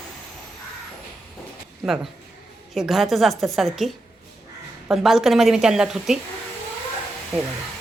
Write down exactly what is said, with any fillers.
बघा हे घरातच असतात सारखी, पण बाल्कनीमध्ये मी त्यांना ठेवते. हे बघा